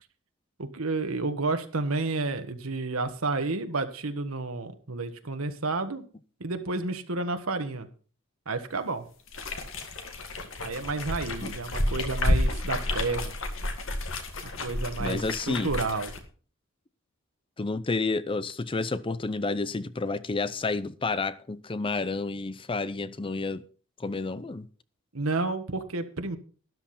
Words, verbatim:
O que eu gosto também é de açaí batido no, no leite condensado e depois mistura na farinha. Aí fica bom. Aí é mais raiz, é uma coisa mais da terra, uma coisa Mas mais assim, cultural. tu não teria. Se tu tivesse a oportunidade assim de provar aquele açaí do Pará com camarão e farinha, tu não ia comer, não, mano? Não, porque prim-